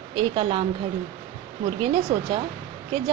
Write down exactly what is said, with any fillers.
एक अलार्म घड़ी। मुर्गी ने सोचा कि जब